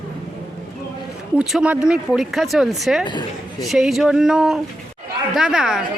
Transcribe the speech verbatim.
উচ্চ মাধ্যমিক পরীক্ষা চলছে, সেই জন্য দাদা